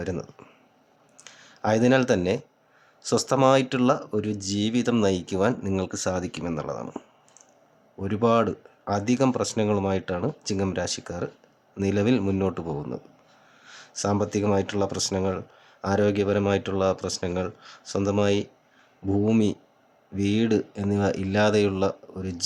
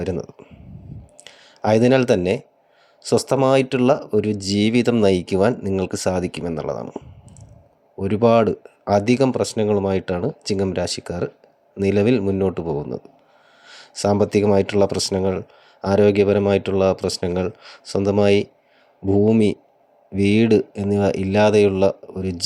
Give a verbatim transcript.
വരുന്നത്. ആയതിനാൽ തന്നെ സ്വസ്ഥമായിട്ടുള്ള ഒരു ജീവിതം നയിക്കുവാൻ നിങ്ങൾക്ക് സാധിക്കുമെന്നുള്ളതാണ്. ഒരുപാട് അധികം പ്രശ്നങ്ങളുമായിട്ടാണ് ചിങ്ങം രാശിക്കാർ നിലവിൽ മുന്നോട്ട് പോകുന്നത്. സാമ്പത്തികമായിട്ടുള്ള പ്രശ്നങ്ങൾ, ആരോഗ്യപരമായിട്ടുള്ള പ്രശ്നങ്ങൾ, സ്വന്തമായി ഭൂമി, വീട് എന്നിവ ഇല്ലാതെയുള്ള ഒരു